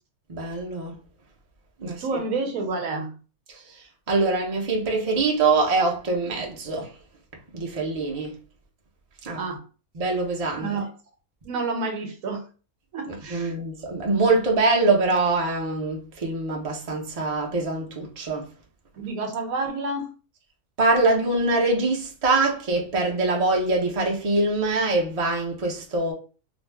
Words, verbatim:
Bello. Il tuo invece qual è? Allora, il mio film preferito è Otto e mezzo di Fellini. Ah, ah. Bello pesante. No, non l'ho mai visto. È molto bello, però è un film abbastanza pesantuccio. Di cosa parla? Parla di un regista che perde la voglia di fare film e va in questo